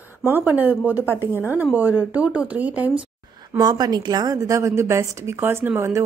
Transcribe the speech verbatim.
Mop பண்ணும்போது பார்த்திங்கன்னா நம்ம ஒரு two to three times mop பண்ணிக்கலாம். அதுதான் வந்து பெஸ்ட். பிகாஸ் நம்ம வந்து